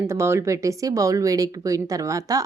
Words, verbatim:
అంత బౌల్ పెట్టేసి బౌల్ వేడెక్కిపోయిన తర్వాత